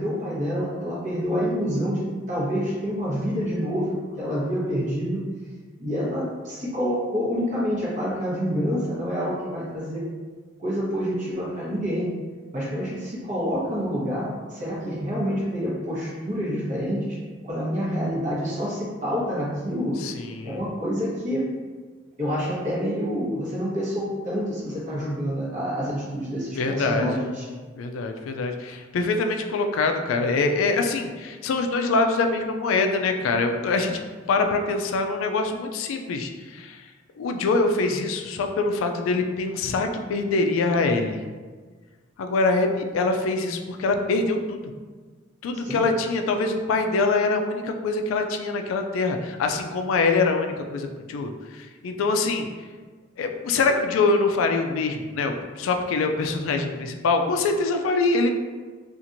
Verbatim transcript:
o pai dela, ela perdeu a ilusão de talvez ter uma vida de novo, que ela havia perdido, e ela se colocou unicamente. É claro que a vingança não é algo que vai trazer coisa positiva para ninguém, mas quando a gente se coloca no lugar, será que realmente eu teria posturas diferentes quando a minha realidade só se pauta naquilo? É uma Sim. coisa que eu acho até meio, você não pensou tanto se você está julgando a as atitudes desses Verdade, personagens. verdade, verdade. Perfeitamente colocado, cara. É é assim, são os dois lados da mesma moeda, né, cara. A gente para pra pensar num negócio muito simples. O Joel fez isso só pelo fato dele pensar que perderia a Ellie. Agora a Abby, ela fez isso porque ela perdeu tudo. Tudo que ela Sim, tinha, talvez o pai dela era a única coisa que ela tinha naquela terra, assim como a Ellie era a única coisa para o Joel. Então assim, eh, será que o Joel não faria o mesmo, né, só porque ele é o personagem principal? Com certeza faria, ele